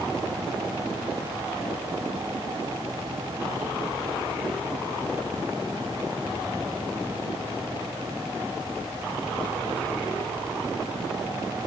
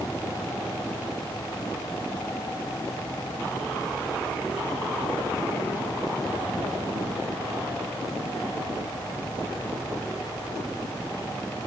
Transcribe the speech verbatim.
(no speech)